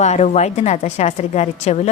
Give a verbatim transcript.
వారు వైద్యనాథ శాస్త్రి గారి చెవిలో